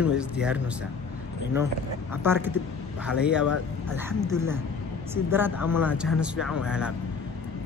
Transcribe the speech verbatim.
way isdiyaarinaysaa you know abaar kadib waxa laga yaabaa alxamdulillah si daraad amala jahnas fiican u helaa